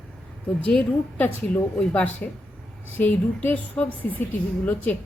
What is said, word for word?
তো যে রুটটা ছিল ওই বাসে সেই রুটের সব সিসিটিভিগুলো চেক